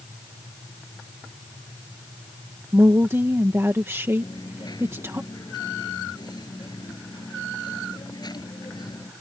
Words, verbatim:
Mouldy and out of shape, its top